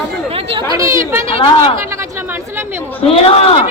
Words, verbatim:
ప్రతి ఒక్కటి ఇబ్బంది అయితే గంటలకు వచ్చిన మనుషులం మేము.